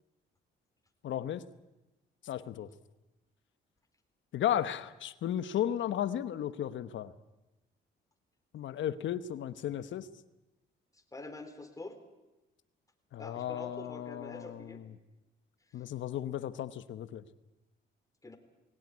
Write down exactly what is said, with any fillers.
Oder auch nicht? Ja, ich bin tot. Egal, ich bin schon am Rasieren mit Loki auf jeden Fall. Mit meinen elf Kills und meinen zehn Assists. Spider-Man ist fast tot. Ja, ja, ich bin auch tot, aber keine Headshot gegeben. Wir müssen versuchen, besser zusammenzuspielen, wirklich. Genau.